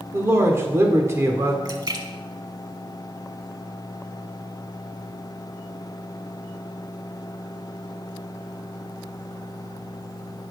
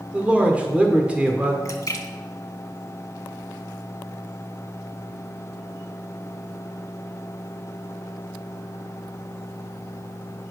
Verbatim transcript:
the Lord's liberty of others.